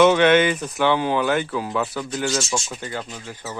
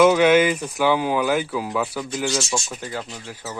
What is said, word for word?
Hello guys, আসসালামু আলাইকুম। বার্সব ভিলেজের পক্ষ থেকে আপনাদের সবাই